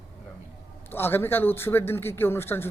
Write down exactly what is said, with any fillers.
তো আগামীকাল উৎসবের দিন কি কি অনুষ্ঠান